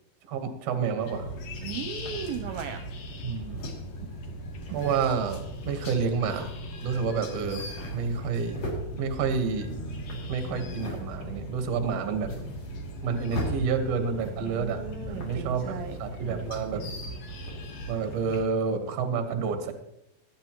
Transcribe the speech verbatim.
ชอบชอบแมวมากกว่าทำไมอ่ะเพราะว่าไม่เคยเลี้ยงหมารู้สึกว่าแบบเออไม่ค่อยไม่ค่อยไม่ค่อยกินกับหมาอะไรเงี้ยรู้สึกว่าหมามันแบบมันเอเนอร์จีเยอะเกินมันแบบอเลิร์ตอ่ะไม่ชอบแบบสัตว์ที่แบบมาแบบมาแบบเออเข้ามากระโดดใส่